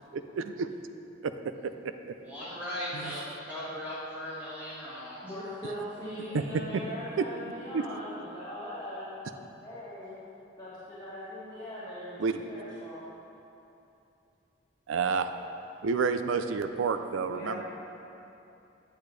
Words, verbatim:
One right doesn't cover up for a million wrongs. We're still seeing America neon in L A. Hey, subsidizing the other. We, uh, we raised most of your pork, though, remember?